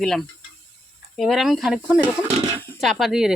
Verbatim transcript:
দিলাম। এবার আমি খানিকক্ষণ এরকম চাপা দিয়ে